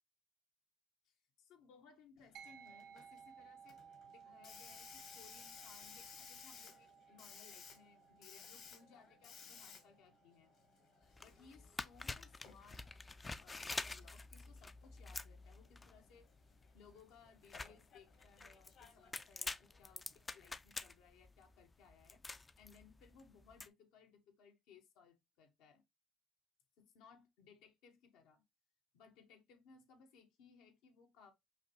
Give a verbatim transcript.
सो बहुत इंटरेस्टिंग है, बस इसी तरह से दिखाया गया है कि कोई इंसान जैसे जैसे हम लोग एक नॉर्मल लाइफ में जी रहे हैं, हम लोग भूल जाते हैं कि आज सुबह नाश्ता क्या की है। But he is so smart कि उसको सब कुछ याद रहता है। वो किस तरह से लोगों का डिटेल्स देखता है और फिर समझता है कि क्या उसकी लाइफ में चल रहा है या क्या करके आया है, एंड देन फिर वो बहुत डिफिकल्ट डिफिकल्ट केस सॉल्व करता है। इट्स नॉट डिटेक्टिव की तरह, बट डिटेक्टिव में उसका बस एक ही है कि वो का